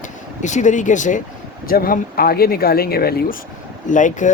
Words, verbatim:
इसी तरीके से जब हम आगे निकालेंगे वैल्यूज़ लाइक